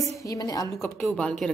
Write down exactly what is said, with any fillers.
ये मैंने आलू कब के उबाल के